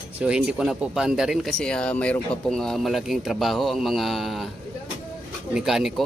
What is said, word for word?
So hindi ko na po paandarin kasi uh, mayroon pa pong uh, malaking trabaho ang mga mekaniko.